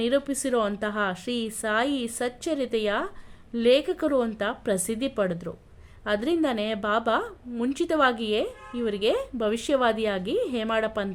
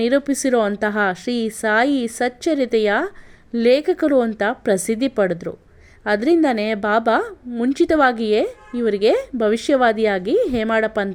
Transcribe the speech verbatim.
ನಿರೂಪಿಸಿರುವಂತಹ ಶ್ರೀ ಸಾಯಿ ಸಚ್ಚರಿತೆಯ ಲೇಖಕರು ಅಂತ ಪ್ರಸಿದ್ಧಿ ಪಡೆದರು. ಅದರಿಂದನೇ ಬಾಬಾ ಮುಂಚಿತವಾಗಿಯೇ ಇವರಿಗೆ ಭವಿಷ್ಯವಾದಿಯಾಗಿ ಹೇಮಾಡ ಪಂತ್